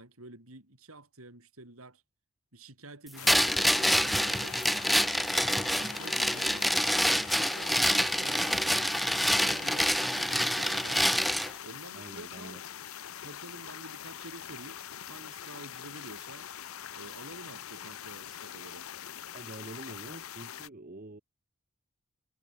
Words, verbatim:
Sanki böyle bir iki haftaya müşteriler bir şikayet edildi. Bakalım ben de birkaç soru sorayım. Hangisi daha ucuza veriyorsa e, alalım aslında. Hadi alalım onu. Çünkü o